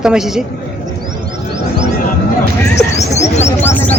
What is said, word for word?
म्हशीची